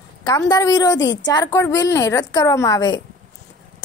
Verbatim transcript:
કામદાર વિરોધી ચારકોલ બિલને રદ કરવામાં આવે.